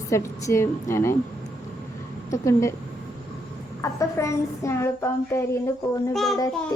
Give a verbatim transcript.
അടിച്ച് അങ്ങനെ ഇതൊക്കെ ഉണ്ട്. അപ്പോൾ ഫ്രണ്ട്സ് ഞങ്ങളിപ്പം പെരീന്ന് പോകുന്നു. ഇവിടെ